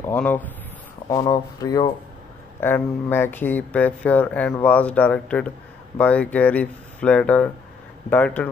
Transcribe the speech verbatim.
Onofrio and Mackie Pfeiffer and was directed by Gary Fleder. Directed